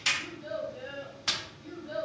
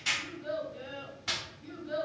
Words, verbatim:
You go, girl. You go.